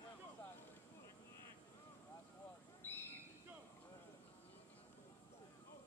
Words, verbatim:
Last one. Go.